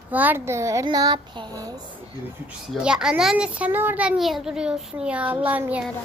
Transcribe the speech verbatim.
Vardır, ne yapayız? Bir iki üç siyah. Ya anneanne sen orada niye duruyorsun ya, Allah'ım yarabbim.